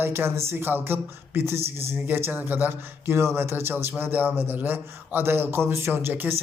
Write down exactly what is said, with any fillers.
Kendisi kalkıp bitiş çizgisini geçene kadar kilometre çalışmaya devam eder ve adaya komisyonca kesin